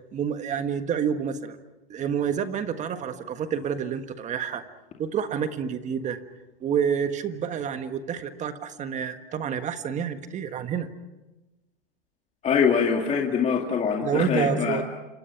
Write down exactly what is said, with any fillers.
مم... يعني ده عيوبه مثلا. مميزات بقى، انت تتعرف على ثقافات البلد اللي انت رايحها، وتروح اماكن جديده، وتشوف بقى يعني، والدخل بتاعك احسن طبعا، هيبقى احسن يعني بكتير عن هنا. ايوه ايوه فاهم دماغك طبعا، انت لو انت خايف ف... بقى.